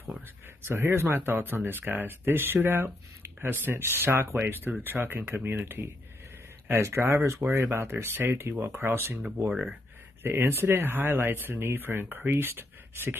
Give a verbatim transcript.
points. So here's my thoughts on this, guys. This shootout has sent shockwaves through the trucking community as drivers worry about their safety while crossing the border. The incident highlights the need for increased security